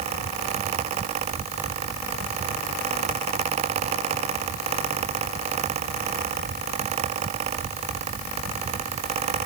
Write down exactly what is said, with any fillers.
(no speech)